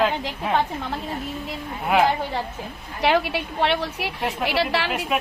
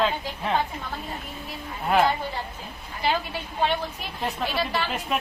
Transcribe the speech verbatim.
দেখতে পাচ্ছেন মামা কিন্তু দিন দিন হয়ে যাচ্ছে। যাই হোক, এটা একটু পরে বলছি। এটার দাম